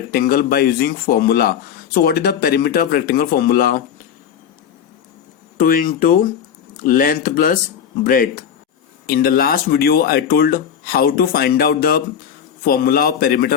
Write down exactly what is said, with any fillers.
rectangle by using formula. So what is the perimeter of rectangle formula? two into length plus breadth. In the last video I told how to find out the formula of perimeter